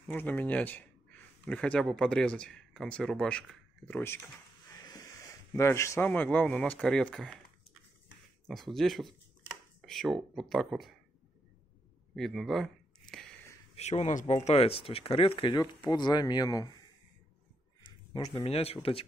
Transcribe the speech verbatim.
нужно менять. Или хотя бы подрезать концы рубашек и тросиков. Дальше. Самое главное у нас каретка. У нас вот здесь вот все вот так вот видно, да? Все у нас болтается. То есть каретка идет под замену. Нужно менять вот эти